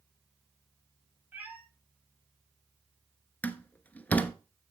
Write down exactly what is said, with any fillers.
(no speech)